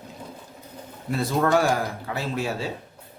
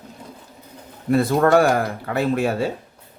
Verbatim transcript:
இந்த சூடோட கடைய முடியாது.